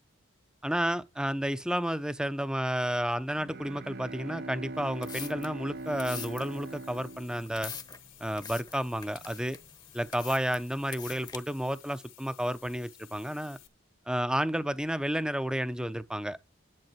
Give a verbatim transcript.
ஆனா, அந்த இஸ்லாம் மதத்தை சேர்ந்த ம அந்த நாட்டு குடிமக்கள் பார்த்தீங்கன்னா, கண்டிப்பா அவங்க பெண்கள்னா முழுக்க அந்த உடல் முழுக்க கவர் பண்ண அந்த அ பர்காம்பாங்க. அது இல்ல கபாயா இந்த மாரி உடைகள் போட்டு முகத்தெல்லாம் சுத்தமா கவர் பண்ணி வச்சிருப்பாங்க. ஆனா, அ ஆண்கள் பார்த்தீங்கன்னா, வெள்ள நிற உடை அணிஞ்சு வந்திருப்பாங்க.